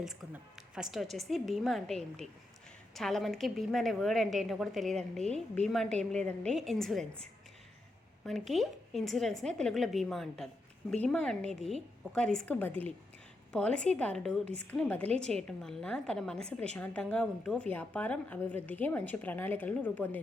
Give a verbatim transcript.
తెలుసుకుందాం. ఫస్ట్ వచ్చేసి బీమా అంటే ఏంటి? చాలామందికి బీమా అనే వర్డ్ అంటే ఏంటో కూడా తెలియదండి. బీమా అంటే ఏం లేదండి, ఇన్సూరెన్స్. మనకి ఇన్సూరెన్స్నే తెలుగులో బీమా అంటారు. బీమా అనేది ఒక రిస్క్ బదిలీ. పాలసీదారుడు రిస్క్ని బదిలీ చేయటం వలన తన మనసు ప్రశాంతంగా ఉంటూ వ్యాపారం అభివృద్ధికి మంచి ప్రణాళికలను రూపొందించారు.